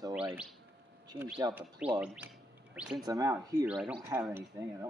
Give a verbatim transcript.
So I changed out the plug, but since I'm out here, I don't have anything. I don't